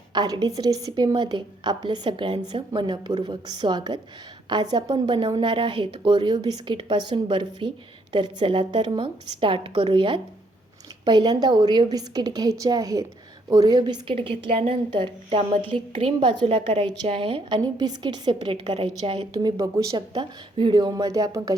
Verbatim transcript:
RDs रेसिपीमध्ये आपलं सगळ्यांचं मनपूर्वक स्वागत। आज आपण बनवणार आहेत ओरिओ बिस्किटपासून बर्फी। तर चला तर मग स्टार्ट करूयात। पहिल्यांदा ओरिओ बिस्किट घ्यायचे आहेत। ओरिओ बिस्किट घेतल्यानंतर त्यामधली क्रीम बाजूला करायची आहे आणि बिस्किट सेपरेट करायचे आहे। तुम्ही बघू शकता व्हिडिओमध्ये आपण